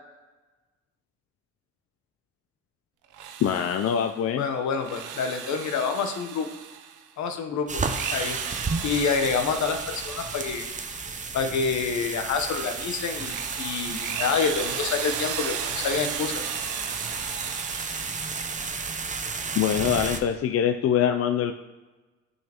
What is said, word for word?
Mano, va pues. Bueno, bueno, pues dale, entonces mira, vamos a hacer un grupo. Vamos a hacer un grupo ahí y agregamos a todas las personas para que, para que ajá, se organicen y, y nada, que todo el mundo saque el tiempo, que no salgan excusas. Bueno, dale, entonces si quieres tú ves armando el